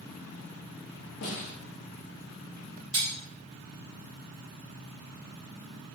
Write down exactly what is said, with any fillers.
(no speech)